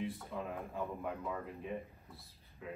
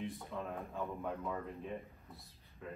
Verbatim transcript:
Used on an album by Marvin Gaye.